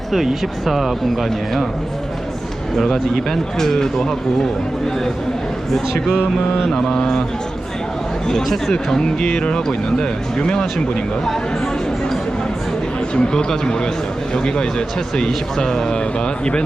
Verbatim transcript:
이십사 공간이에요. 여러가지 이벤트도 하고, 지금은 아마 체스 경기를 하고 있는데, 유명하신 분인가요? 지금 그것까지 모르겠어요. 여기가 이제 체스 이십사가 이벤트